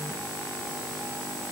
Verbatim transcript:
(no speech)